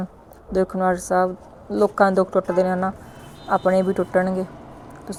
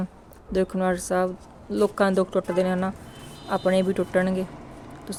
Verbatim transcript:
ਦੇਖੋ ਨਾਰ ਸਾਹਿਬ ਲੋਕਾਂ ਦੇ ਦੁੱਖ ਟੁੱਟਦੇ ਨੇ ਨਾ, ਆਪਣੇ ਵੀ ਟੁੱਟਣਗੇ।